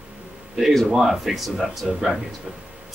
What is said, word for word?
There is a wire fixed to that uh, bracket, but